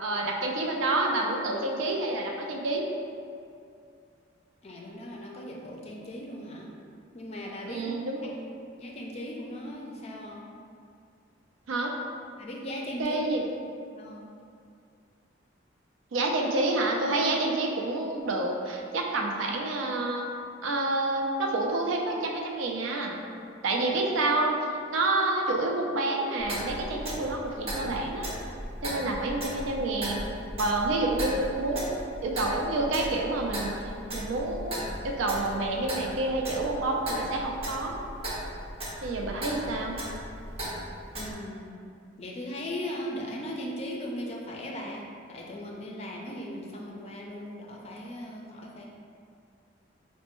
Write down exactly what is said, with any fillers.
Ờ, đặt trang trí bên đó, bà muốn tự trang trí hay là đặt nó trang trí? À, bên đó là nó có dịch vụ trang trí luôn hả? Nhưng mà bà biết Ừ, đúng biết rồi. giá trang trí của nó sao không? Hả? Bà biết giá trang trí Cái gì? không? Giá trang trí hả? Tôi thấy giá trang trí cũng cũng được. Chắc tầm khoảng ờ, ờ, nó phụ thu thêm khoảng trăm hai trăm ngàn à. Tại vì biết sao không? Nó, nó chủ yếu buôn bán mà mấy cái trang trí của nó cũng chỉ cơ bản á. Cho nên là khoảng hai trăm ngàn. Còn ví dụ như mình muốn yêu cầu giống như cái kiểu mà mình mình muốn yêu cầu mẹ như này kia hay chữ bong bóng thì sẽ không có. Bây giờ bà thấy sao? Ừ. Vậy tôi thấy ờ, để nó trang trí luôn đi cho khỏe bà. Tại tụi mình đi làm cái gì xong mình qua luôn đỡ phải ờ, khỏi phải